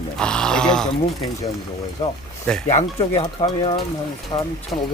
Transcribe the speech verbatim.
아. 대개 전문 펜션으로 해서 네. 양쪽에 합하면 한 삼천오백